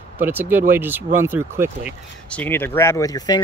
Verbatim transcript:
but it's a good way to just run through quickly. So you can either grab it with your finger